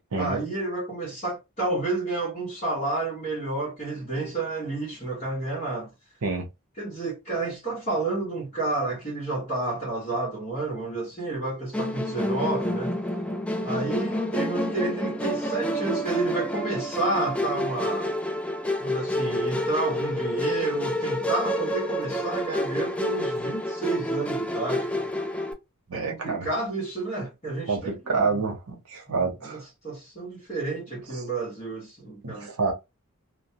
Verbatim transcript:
Aí Uhum. ele vai começar, talvez, ganhar algum salário melhor, porque a residência é lixo, né? O cara não ganha nada. Sim. Quer dizer, cara, a gente está falando de um cara que ele já está atrasado um ano, vamos dizer assim, ele vai prestar com dezenove, né? Aí terminou que ele tem trinta e sete anos, quer dizer, ele vai começar a dar uma, vamos dizer assim, entrar algum dinheiro, ou tentar poder começar a ganhar dinheiro com uns vinte e seis anos de idade, cara. É, cara, Complicado isso, né? Que a gente tem complicado, de fato, uma situação diferente aqui no Brasil, assim, de cara. fato.